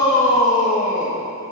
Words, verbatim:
(no speech)